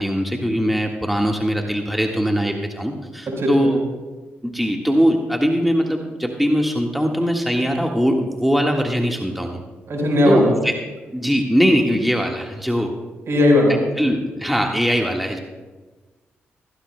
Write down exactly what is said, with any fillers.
उनसे क्योंकि मैं पुरानों से मेरा दिल भरे तो मैं नए पे जाऊँ। अच्छा, अच्छा। तो जी, तो वो अभी भी मैं मतलब जब भी मैं सुनता हूँ तो मैं सैयारा वो वो वाला वर्ज़न ही सुनता हूँ। अच्छा, नया तो वाला। वे जी, नहीं, नहीं ये वाला जो एआई वाला। एक्चुअल हाँ, एआई वाला है जो।